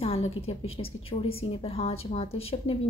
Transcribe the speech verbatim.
टांग लगी थी अपनी, इसके चौड़े सीने पर हाथ जमाते शबनम